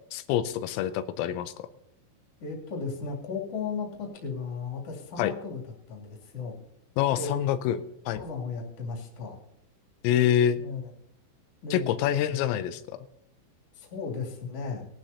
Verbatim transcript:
スポーツとかされたことありますか？えっとですね、高校の時は私山はい。岳部だったんですよ。ああ、山で、岳。はい。登山をやってました。ええ、えー結構で、大変じゃないですか。そうですね。